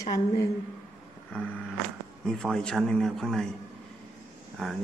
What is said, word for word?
ชั้นหนึ่งมีฟอยล์อีกชั้นหนึ่งนะครับข้างใน